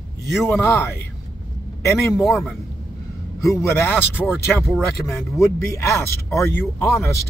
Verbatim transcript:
You and I, any Mormon who would ask for a temple recommend would be asked, are you honest